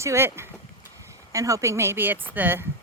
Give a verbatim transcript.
to it and hoping maybe it's the